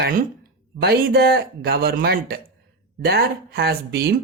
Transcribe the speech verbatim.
and by the government there has been